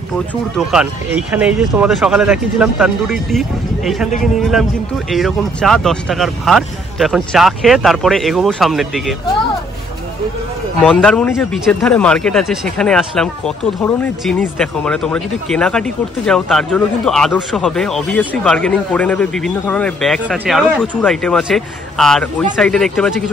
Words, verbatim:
প্রচুর দোকান এইখানে। এই যে তোমাদের সকালে দেখিয়েছিলাম তন্দুরি টি, এইখান থেকে নিয়ে নিলাম কিন্তু এইরকম চা, দশ টাকার ভার। তো এখন চা খেয়ে তারপরে এগোবো সামনের দিকে। মন্দারমণি যে বিচের ধারে মার্কেট আছে সেখানে আসলাম। কত ধরনের জিনিস দেখো, মানে তোমরা যদি কেনাকাটি করতে যাও তার জন্য কিন্তু আদর্শ হবে। অবভিয়াসলি বার্গেনিং করে নেবে, বিভিন্ন ধরনের ব্যাগস আছে, আরও প্রচুর আইটেম আছে। আর ওই সাইডে দেখতে পাচ্ছি কিছু